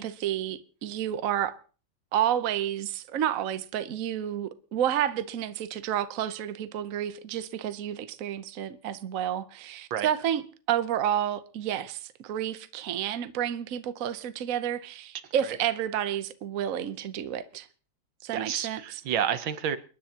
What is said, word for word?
empathy, you are always, or not always, but you will have the tendency to draw closer to people in grief just because you've experienced it as well. So I Right. think overall, yes, grief can bring people closer together if Right. everybody's willing to do it. Does that make Yes. sense? Yeah, I think there